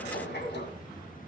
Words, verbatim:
(no speech)